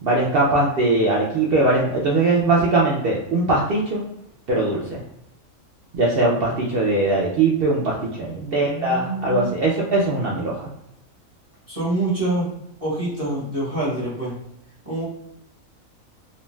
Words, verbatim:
varias capas de arequipe, varias... entonces es básicamente un pasticho, pero dulce. Ya sea un pasticho de, de arequipe, un pasticho de Nutella, algo así. Eso, eso es una milhoja. Son muchas hojitas de hojaldre, pues. Como